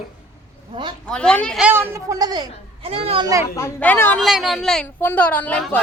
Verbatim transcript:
phone A on ফোনটা দে এনে online এনে অনলাইন অনলাইন ফোন ধর অনলাইন কর